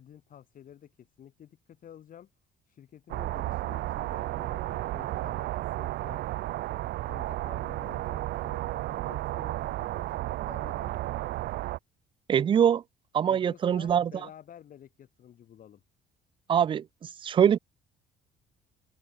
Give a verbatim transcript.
Verdiğin tavsiyeleri de kesinlikle dikkate alacağım. Şirketin ediyor ama yatırımcılarda beraber melek yatırımcı bulalım. Abi şöyle